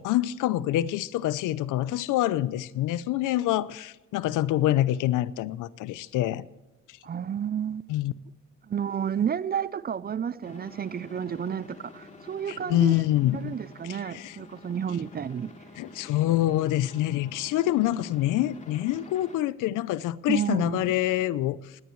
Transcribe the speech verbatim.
暗記科目、歴史とか地理とかは多少あるんですよね。その辺は、なんかちゃんと覚えなきゃいけないみたいなのがあったりして。あうん。あの年代とか覚えましたよね。せんきゅうひゃくよんじゅうごねんとかそういう感うじでやるん。んですかね。それこそ日本みたいに。そうですね。歴史はでもなんかそのね、年号を覚えるっていうなんかざっくりした流うん。れを